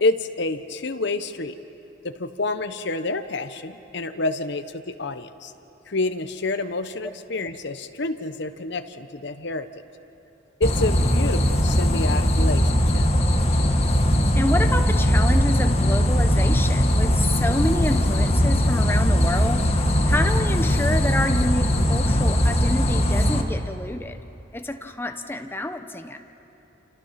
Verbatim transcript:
It's a two-way street. The performers share their passion, and it resonates with the audience, creating a shared emotional experience that strengthens their connection to that heritage. It's a beautiful symbiotic relationship. And what about the challenges of globalization? With so many influences from around the world, how do we ensure that our unique cultural identity doesn't get diluted? It's a constant balancing act.